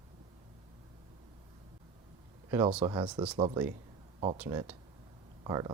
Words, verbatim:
It also has this lovely alternate art on